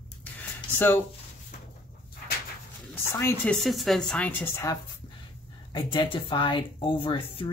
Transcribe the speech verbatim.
So scientists, since then, scientists have identified over three